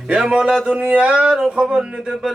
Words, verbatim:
হে মওলা দুনিয়ার খবর নিতে